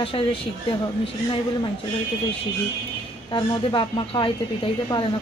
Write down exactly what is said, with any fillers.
ভাষা যে শিখতে হয়, মেশিন নাই বলে মানুষের বাড়িতে যে শিখি, তার মধ্যে বাপ মা খাওয়াইতে পিটাইতে পারে না,